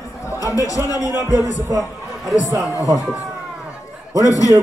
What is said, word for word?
And make sure that you not play with the song. When you feel